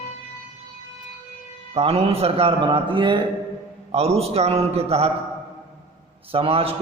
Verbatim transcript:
कानून सरकार बनाती है और उस कानून के तहत समाज को